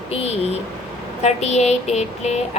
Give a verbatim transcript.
T thirty eight એટલે